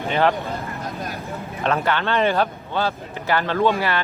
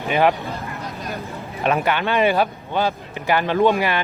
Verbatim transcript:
นี่ครับอลังการมากเลยครับว่าเป็นการมาร่วมงาน